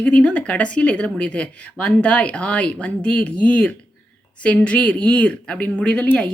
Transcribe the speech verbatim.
விகுதினா அந்த கடைசியில் எதில் முடியுது? வந்தாய் ஆய், வந்தீர் ஈர், சென்றீர் ஈர் அப்படின்னு முடியுது இல்லையா?